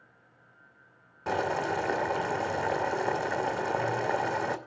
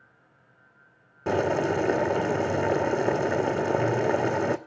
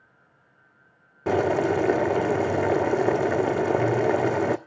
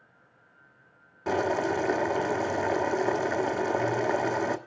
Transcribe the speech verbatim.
(no speech)